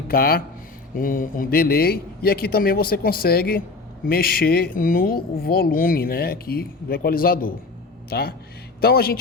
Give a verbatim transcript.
aplicar um, um delay. E aqui também você consegue mexer no volume, né, aqui do equalizador, tá? Então a gente